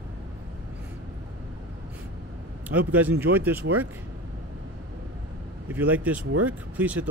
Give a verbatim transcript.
I hope you guys enjoyed this work. If you like this work, please hit the